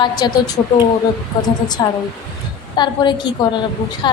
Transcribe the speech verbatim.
বাচ্চা তো ছোট, ওর কথা তো ছাড়োই। তারপরে কি করার,